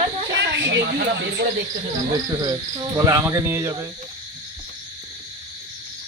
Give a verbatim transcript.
দেখতে বলে আমাকে নিয়ে যাবে।